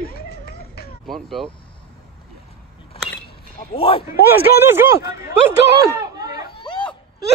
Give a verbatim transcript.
Blunt belt. Oh, boy! Oh, let's go! Let's go! Let's go!